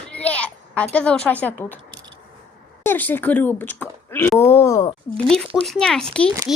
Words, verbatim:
А ти залишайся тут. Перша коробочка. О, дві вкусняшки і